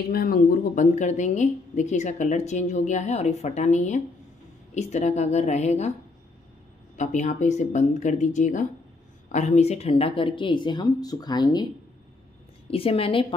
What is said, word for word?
में हम अंगूर को बंद कर देंगे। देखिए इसका कलर चेंज हो गया है और ये फटा नहीं है। इस तरह का अगर रहेगा तो आप यहाँ पे इसे बंद कर दीजिएगा और हम इसे ठंडा करके इसे हम सुखाएंगे। इसे मैंने